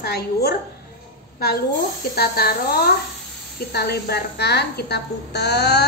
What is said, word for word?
sayur. Lalu kita taruh, kita lebarkan, kita putar.